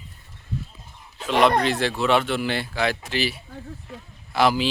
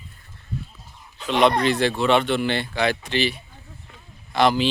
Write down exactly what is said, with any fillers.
শোলা ব্রিজে ঘোরার জন্যে গায়ত্রী, আমি